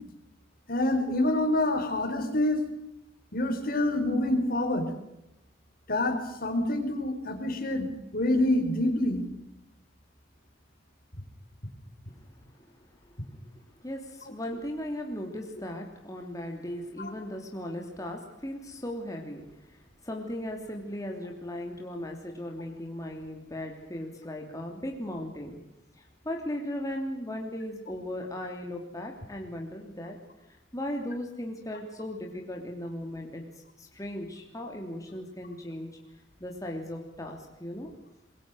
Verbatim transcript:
And even on the hardest days, you're still moving forward. That's something to appreciate really deeply. Yes, one thing I have noticed that on bad days, even the smallest task feels so heavy. Something as simply as replying to a message or making my bed feels like a big mountain. But later, when one day is over, I look back and wonder that why those things felt so difficult in the moment. It's strange how emotions can change the size of task, you know.